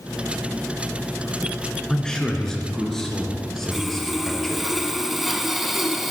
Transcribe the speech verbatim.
I'm sure he's a good soul, said Missus Cratchit.